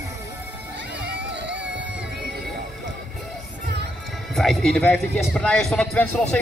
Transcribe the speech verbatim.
vijf eenenvijftig Jesper Nijers van het Twents Los